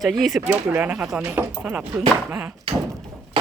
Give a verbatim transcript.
จะยี่สิบยกอยู่แล้วนะคะตอนนี้สำหรับพึ่งนะคะ